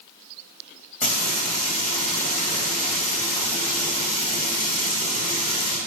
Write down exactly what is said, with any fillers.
(no speech)